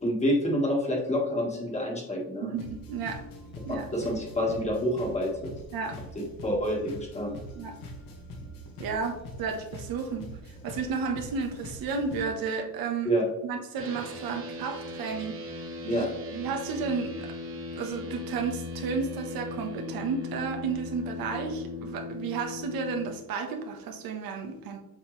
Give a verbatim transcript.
einen Weg finden und dann auch vielleicht lockerer ein bisschen wieder einsteigen. Ne? Ja. Ja. Dass man sich quasi wieder hocharbeiten, ja. auf den vorherigen Stand. Ja. ja, das werde ich versuchen. Was mich noch ein bisschen interessieren würde, ähm, ja. du meintest ja, du machst zwar ein Krafttraining. Ja. Wie hast du denn, also du tönst, tönst da sehr kompetent äh, in diesem Bereich. Wie hast du dir denn das beigebracht? Hast du irgendwie ein, ein